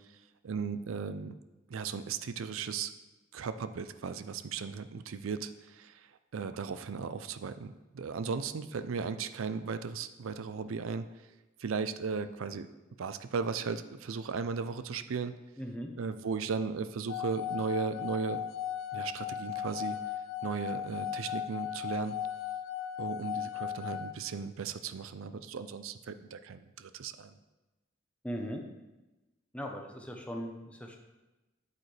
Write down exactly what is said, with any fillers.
'n, ähm ja, so 'n ästhetisches Körperbild quasi, was mich dann halt motiviert, äh, daraufhin aufzuweiten. Äh, ansonsten fällt mir eigentlich kein weiteres weitere Hobby ein. Vielleicht, äh, quasi Basketball, was ich halt versuche, einmal in der Woche zu spielen, Mhm. äh, wo ich dann, äh, versuche, neue neue, ja, Strategien quasi, neue, äh, Techniken zu lernen, u um diese Craft dann halt 'n bisschen besser zu machen. Aber so ansonsten fällt mir da kein drittes ein. Mhm. Ja, aber das ist ja schon ist ja sch